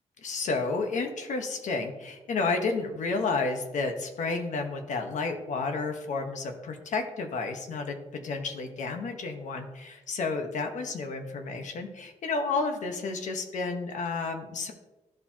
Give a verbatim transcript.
So interesting. You know, I didn't realize that spraying them with that light water forms a protective ice, not a potentially damaging one. So that was new information. You know, all of this has just been um,